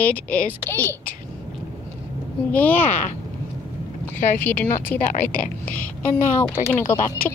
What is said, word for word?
age is eight. Yeah. Sorry if you did not see that right there. And now we're gonna go back to